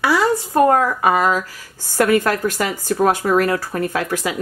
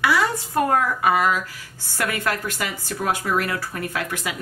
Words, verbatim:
As for our seventy-five percent superwash merino, twenty-five percent